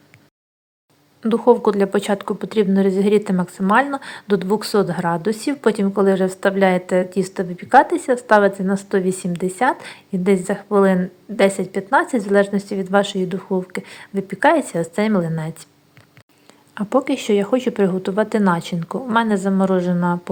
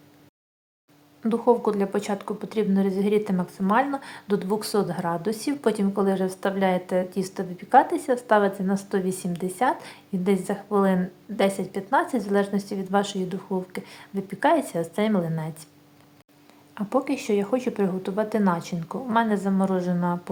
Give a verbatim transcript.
Духовку для початку потрібно розігріти максимально до двохсот градусів, потім, коли вже вставляєте тісто випікатися, ставите на сто вісімдесят і десь за хвилин десять-п'ятнадцять, в залежності від вашої духовки, випікається ось цей млинець. А поки що я хочу приготувати начинку. У мене заморожена